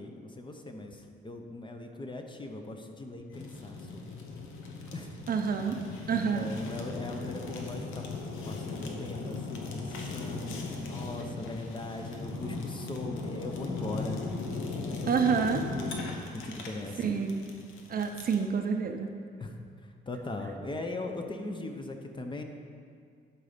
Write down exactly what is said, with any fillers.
Não sei você, mas eu, a leitura é ativa, eu gosto de ler e pensar sobre. Aham, aham. É algo que eu gosto de estar fazendo, assim, nossa, verdade, eu busco sobre, eu vou embora. Aham, sim, ah, sim, com certeza. Total. E aí eu, eu tenho uns livros aqui também